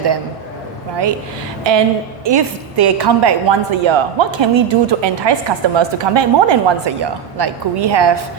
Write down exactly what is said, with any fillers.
them, right? And if they come back once a year, what can we do to entice customers to come back more than once a year? Like, could we have